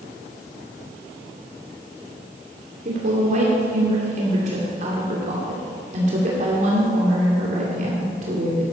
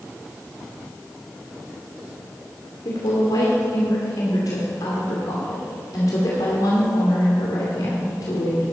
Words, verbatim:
He pulled a white handkerchief out of her pocket and took it by one corner in her right hand to wave